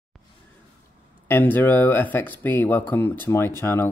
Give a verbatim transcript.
M zero F X B, welcome to my channel.